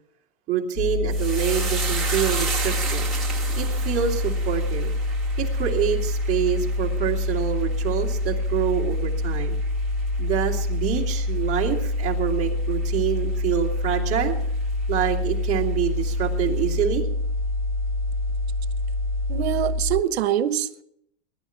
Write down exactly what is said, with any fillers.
Routine at the lake doesn't feel restrictive, it feels supportive. It creates space for personal rituals that grow over time. Does beach life ever make routine feel fragile, like it can be disrupted easily? Well, sometimes